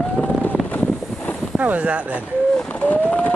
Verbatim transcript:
How was that then?